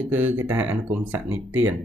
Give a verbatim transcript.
คือcái tai ăn cùng sẵn nít tiền